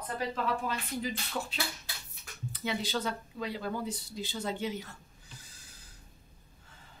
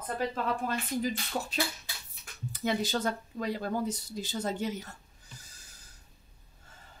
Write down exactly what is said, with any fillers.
Ça peut être par rapport à un signe du scorpion. Il y a des choses à, ouais, il y a vraiment des, des choses à guérir.